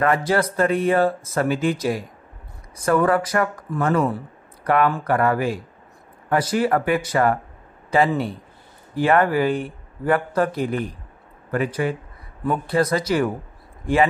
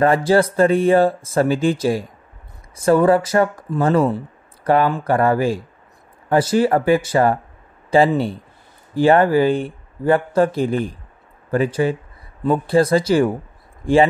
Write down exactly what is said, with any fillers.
राज्यस्तरीय समितीचे संरक्षक म्हणून काम करावे अशी अपेक्षा त्यांनी यावेळी व्यक्त केली. परिच्छेद मुख्य सचिव यांनी